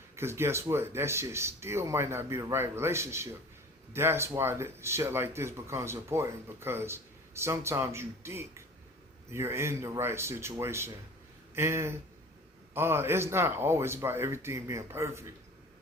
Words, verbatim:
Because guess what? That shit still might not be the right relationship. That's why shit like this becomes important, because sometimes you think you're in the right situation. And uh, it's not always about everything being perfect.